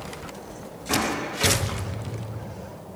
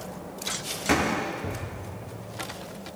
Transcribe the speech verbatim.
(no speech)